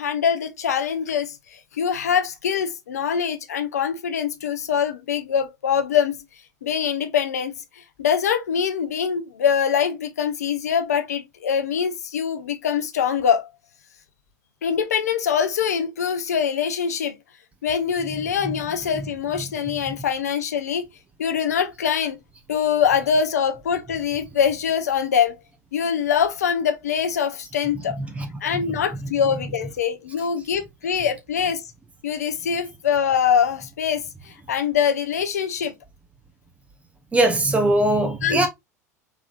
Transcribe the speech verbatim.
handle the challenges. You have skills, knowledge, and confidence to solve big uh, problems. Being independence does not mean being uh, life becomes easier, but it uh, means you become stronger. Independence also improves your relationship. When you rely on yourself emotionally and financially, you do not cling to others or put the pressures on them. You love from the place of strength and not fear, we can say. You give pre- place, you receive uh, space, and the relationship Yes, so yeah,